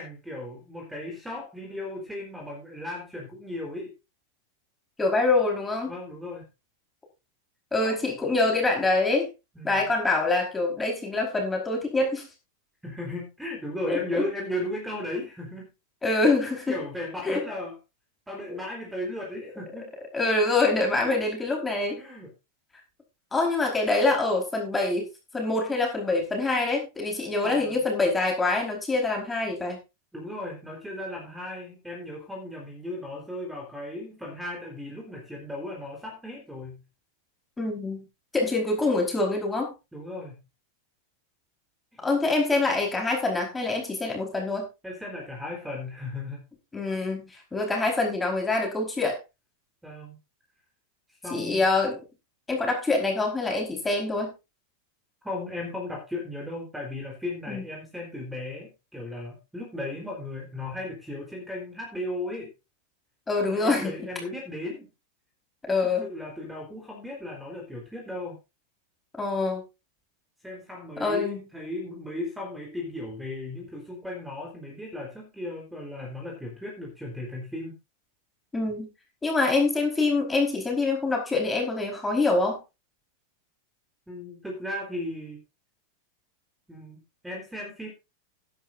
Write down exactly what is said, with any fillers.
kiểu một cái short video trên mà mọi người lan truyền cũng nhiều ý. Kiểu viral đúng không? Vâng, đúng rồi. Ừ, chị cũng nhớ cái đoạn đấy. Ừ. Bà ấy còn bảo là kiểu đây chính là phần mà tôi thích nhất. Đúng rồi, em nhớ em nhớ đúng cái câu đấy. Ừ. Kiểu về mặt rất là tao đợi mãi mới tới lượt ấy. Ừ đúng rồi, đợi mãi mới đến cái lúc này. Ơ nhưng mà cái đấy là ở phần bảy, phần một hay là phần bảy, phần hai đấy? Tại vì chị nhớ là hình như phần bảy dài quá ấy, nó chia ra làm hai thì phải. Đúng rồi, nó chia ra làm hai. Em nhớ không nhầm hình như nó rơi vào cái phần hai tại vì lúc mà chiến đấu là nó sắp hết rồi. Ừ. Trận chiến cuối cùng ở trường ấy đúng không? Đúng rồi. Ơ thế em xem lại cả hai phần à? Hay là em chỉ xem lại một phần thôi? Em xem lại cả hai phần. Ừ, đúng rồi, cả hai phần thì nó mới ra được câu chuyện. Sao? Chị uh, em có đọc truyện này không hay là em chỉ xem thôi? Không, em không đọc truyện nhiều đâu, tại vì là phim này ừ. em xem từ bé, kiểu là lúc đấy mọi người nó hay được chiếu trên kênh hát bê o ấy. Ừ đúng rồi. Em, em mới biết đến. Ừ. Thực sự là từ đầu cũng không biết là nó là tiểu thuyết đâu. Ờ. Xem xong mới ờ. thấy mới xong mới tìm hiểu về những thứ xung quanh nó thì mới biết là trước kia là nó là tiểu thuyết được chuyển thể thành phim. Ừ. Nhưng mà em xem phim, em chỉ xem phim em không đọc truyện thì em có thấy khó hiểu không? Ừ, thực ra thì ừ, em xem phim